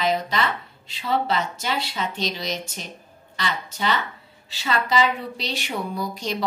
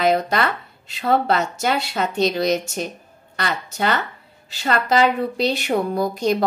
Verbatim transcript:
সহায়তা সব বাচ্চার সাথে রয়েছে। আচ্ছা, সাকার রূপে সম্মুখে